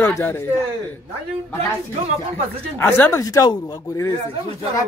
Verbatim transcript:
Azamba chitauro agorerese.